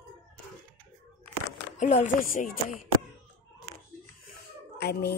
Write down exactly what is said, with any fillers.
lol, this is I mean